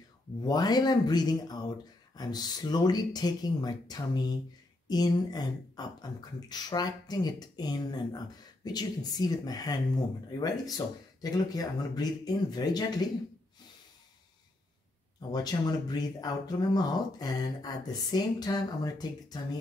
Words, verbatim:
While I'm breathing out, I'm slowly taking my tummy in and up. I'm contracting it in and up, which you can see with my hand movement. Are you ready? So take a look here. I'm going to breathe in very gently. Now watch, I'm going to breathe out through my mouth, and at the same time, I'm going to take the tummy